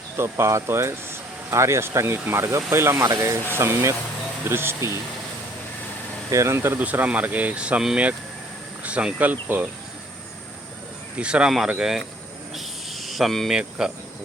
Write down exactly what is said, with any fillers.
तो पाहतोय आर्य अष्टांगिक मार्ग. पहिला मार्ग आहे सम्यक दृष्टी, त्यानंतर दुसरा मार्ग आहे सम्यक संकल्प, तिसरा मार्ग आहे सम्यक